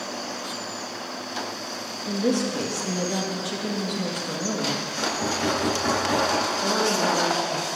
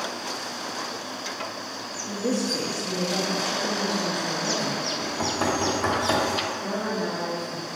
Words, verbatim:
In this case, the double chicken is much more.